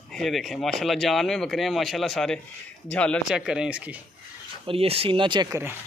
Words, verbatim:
ये देखें माशाल्लाह जान में बकरे हैं माशाल्लाह सारे। झालर चेक करें इसकी, और ये सीना चेक करें।